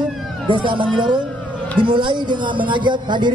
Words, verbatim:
Dosa Manglorong dimulai dengan mengajak hadirin